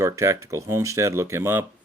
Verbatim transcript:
York Tactical Homestead. Look him up.